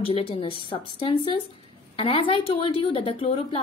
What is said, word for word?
gelatinous substances. And as I told you that the chloroplast